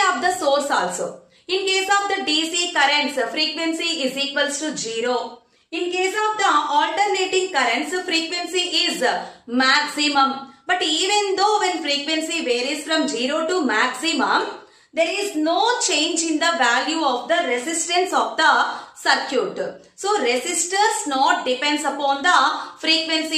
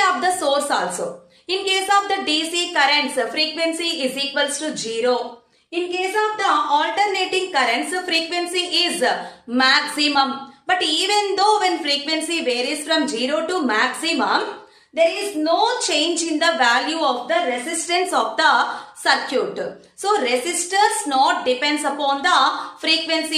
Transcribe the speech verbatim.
of the source also. In case of the D C currents, frequency is equals to zero. In case of the alternating currents, frequency is maximum. But even though when frequency varies from zero to maximum, there is no change in the value of the resistance of the circuit. So resistors not depends upon the frequency